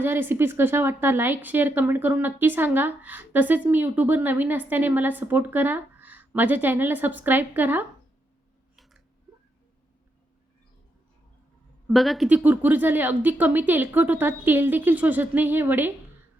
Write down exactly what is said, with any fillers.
माझ्या रेसिपीज कशा वाटतात लाईक शेअर कमेंट करून नक्की सांगा. तसेच मी यूट्यूबवर नवीन असल्याने मला सपोर्ट करा, माझ्या चॅनलला सबस्क्राईब करा. बघा किती कुरकुरीत झाले, अगदी कमी तेलकट होतात, तेल देखील शोषत नाही हे वडे.